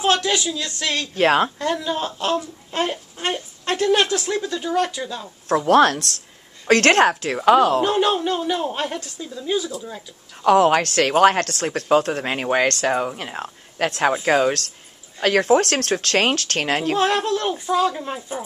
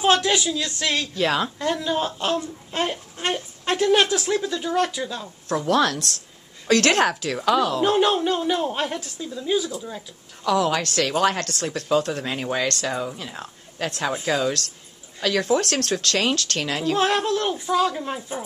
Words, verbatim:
audition, you see. Yeah. And uh, um, I, I, I didn't have to sleep with the director, though. For once? Oh, you did have to? Oh. No, no, no, no. I had to sleep with the musical director. Oh, I see. Well, I had to sleep with both of them anyway, so, you know, that's how it goes. Uh, your voice seems to have changed, Tina. And you... Well, I have a little frog in my throat.